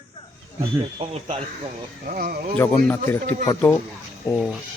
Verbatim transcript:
জগন্নাথের একটি ফটো ও